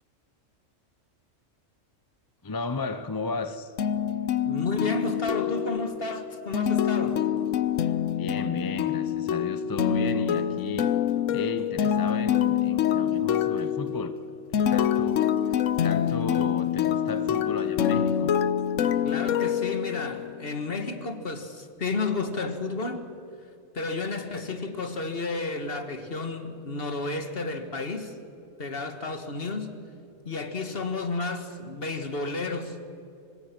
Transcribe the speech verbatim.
No, Omar, ¿cómo vas? Muy bien, Gustavo, ¿tú cómo estás? ¿Cómo has estado? Bien, bien, gracias a Dios, todo bien. Y aquí eh, interesado en, en que hablemos sobre fútbol. ¿Qué tanto, tanto te gusta el fútbol allá en México? Claro que sí, mira, en México pues sí nos gusta el fútbol, pero yo en específico soy de la región noroeste del país, pegado a Estados Unidos, y aquí somos más beisboleros.